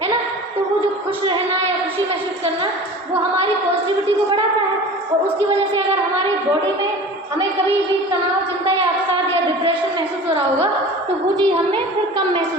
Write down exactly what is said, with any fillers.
है ना। तो वो जो खुश रहना या खुशी महसूस करना वो हमारी पॉजिटिविटी को बढ़ाता है, और उसकी वजह से अगर हमारी बॉडी में हमें कभी भी तनाव, चिंता या अवसाद या डिप्रेशन महसूस हो रहा होगा तो वो चीज़ हमें फिर कम महसूस